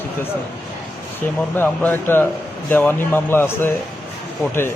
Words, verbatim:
সেই মর্মে আমরা একটা দেওয়ানি মামলা আছে কোর্টে